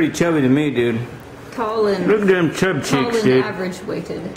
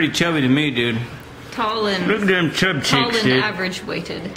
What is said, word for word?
Pretty chubby to me, dude. Tall and look at them chub cheeks, tall and dude. Average weighted.